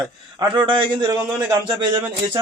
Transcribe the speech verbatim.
আঠারো টাকায় কিন্তু এরকম ধরনের গামছা পেয়ে যাবেন। এছাড়া